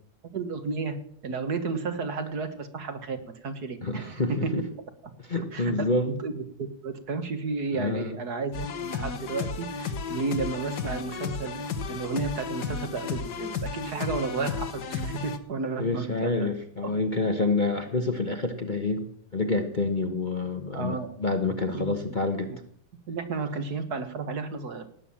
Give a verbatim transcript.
فاكر الأغنية الأغنية المسلسل لحد دلوقتي بسمعها بخاف، ما تفهمش ليه. بالظبط. ما تفهمش فيه إيه يعني، آه. أنا عايز أسكت لحد دلوقتي. ليه؟ لما بسمع المسلسل، الأغنية بتاعت المسلسل ده، أكيد في حاجة وأنا صغير حصلت وأنا بسمع مش المسلسل. عارف، أو يمكن عشان أحداثه في الآخر كده إيه، رجعت تاني وبعد اه، ما كانت خلاص اتعالجت. اللي احنا ما كانش ينفع نتفرج عليه واحنا صغيرين.